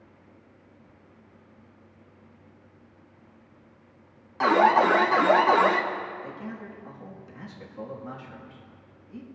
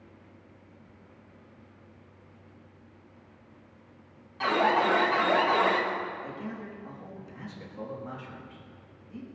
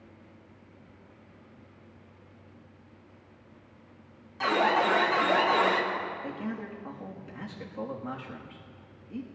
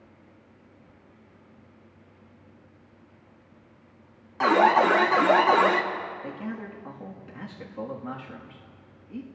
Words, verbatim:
They gathered a whole basketful of mushrooms.